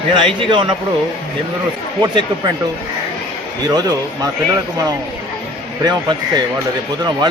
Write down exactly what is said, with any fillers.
నేను ఐజీగా ఉన్నప్పుడు sports equipment ఈరోజు మన పిల్లలకు మనం ప్రేమ పంచితే వాళ్ళు రేపు పొద్దున వాళ్ళు